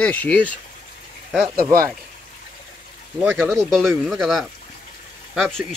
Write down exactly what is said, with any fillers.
There she is, out the back, like a little balloon. Look at that, absolutely